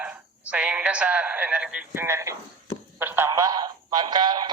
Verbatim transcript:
sehingga saat energi energi bertambah maka